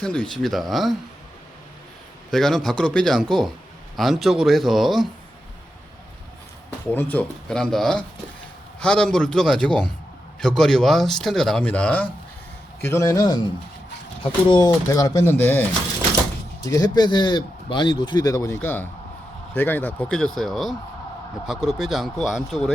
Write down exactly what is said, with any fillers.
스탠드 위치입니다. 배관은 밖으로 빼지 않고 안쪽으로 해서 오른쪽 베란다 하단부를 뚫어가지고 벽걸이와 스탠드가 나갑니다. 기존에는 밖으로 배관을 뺐는데 이게 햇볕에 많이 노출이 되다 보니까 배관이 다 벗겨졌어요. 밖으로 빼지 않고 안쪽으로